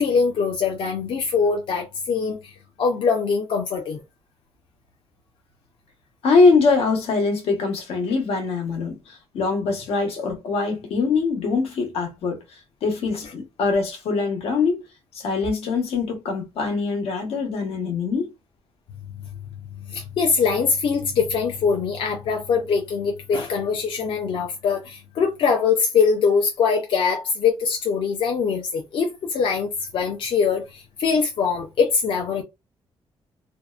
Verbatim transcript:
feeling closer than before, that scene of belonging comforting. I enjoy how silence becomes friendly when I am alone. Long bus rides or quiet evening don't feel awkward. They feel s- uh, restful and grounding. Silence turns into companion rather than an enemy. Yes, lines feels different for me. I prefer breaking it with conversation and laughter. Group travels fill those quiet gaps with stories and music. Even lines when shared feels warm. It's never